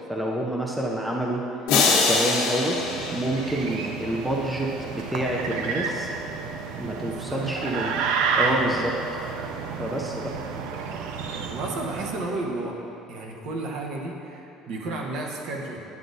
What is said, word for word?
فلو هم مثلا عملوا ثواني اول ممكن البادجت بتاعه الناس ما توصلش لل اه بالظبط. فبس بقى انا اصلا بحس ان هو يعني كل حاجه دي بيكون عاملاها سكادجول